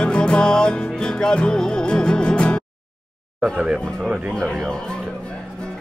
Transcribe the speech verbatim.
romantica luce. Taverna, però la gente arriva.